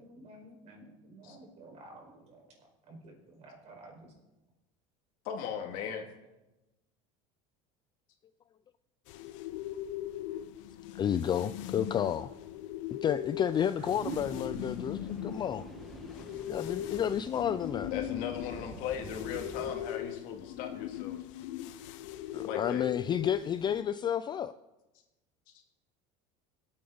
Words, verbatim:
Come on, man. There you go. Good call. You can't you can't be hitting the quarterback like that, Justin. Come on. You gotta be, you gotta be smarter than that. That's another one of them plays in real time. How are you supposed to stop yourself? Like I that? mean, he get he gave himself up.